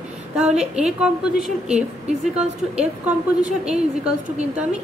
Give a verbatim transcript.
তাহলে এ composition F is equals two F composition A is equals two কিন্তু আমি